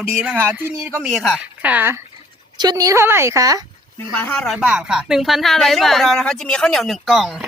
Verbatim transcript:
ดีมากค่ะที่นี่ก็มีค่ะค่ะชุดนี้เท่าไหร่คะหนึ่งพันห้าร้อยบาทค่ะหนึ่งพันห้าร้อยบาทในช่วงของเรานะคะจะมีข้าวเหนียวหนึ่งกล่อง